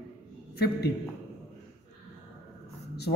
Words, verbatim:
fifty.